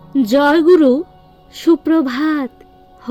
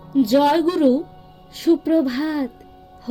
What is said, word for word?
জয় গুরু, সুপ্রভাত।